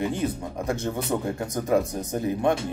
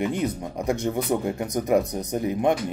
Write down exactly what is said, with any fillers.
организма, а также высокая концентрация солей магния